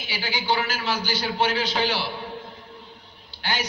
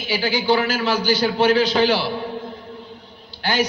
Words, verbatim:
এটা কি কোরআনের মাজলিসের পরিবেশ হইল?